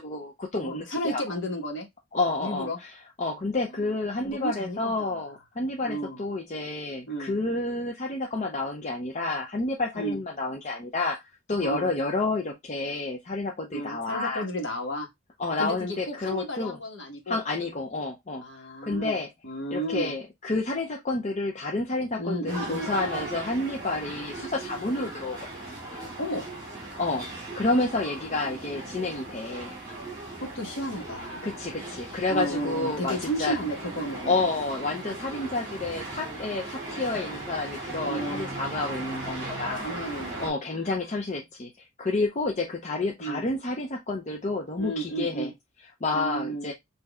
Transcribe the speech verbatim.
고통 못 느끼게 살아있게 만드는 거네. 어, 일부러. 어, 어 근데 그 한니발에서 한니발에서 음. 또 이제 음. 그 살인 사건만 나온 게 아니라 한니발 살인만 음. 나온 게 아니라 또 여러 여러 이렇게 살인 사건들이 음, 나와. 살인 사건들이 나와. 어 나오는데 그런 것도 한 거는 아니고. 한, 아니고. 어 어. 아, 근데 음. 이렇게 그 살인 사건들을 다른 살인 사건들을 음. 조사하면서 한니발이 수사 자문으로 들어오거든. 어. 그러면서 얘기가 이게 진행이 돼. 그것도 희한하다. 그치 그치. 그래가지고 음, 막 진짜 어 완전 살인자들의 탑에 탑티어에 있는 사람이 그런 음. 살인 장악하고 있는 건가. 음. 어 굉장히 참신했지. 그리고 이제 그 다리, 다른 살인 사건들도 너무 음, 기괴해. 음, 막 음. 이제